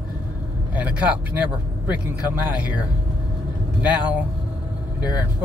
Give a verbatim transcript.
and the cops never freaking come out here. Now they're in